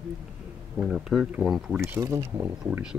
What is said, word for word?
Winner picked one forty-seven, one forty-seven.